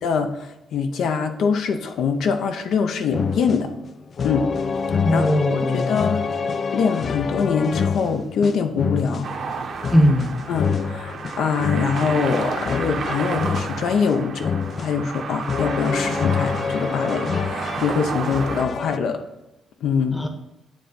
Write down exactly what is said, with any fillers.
的瑜伽都是从这二十六式演变的。嗯，然后我觉得练了很多年之后就有点无聊。嗯嗯啊，然后我有朋友他是专业舞者，他就说啊，要不要试试看这个芭蕾，你会从中得到快乐。嗯。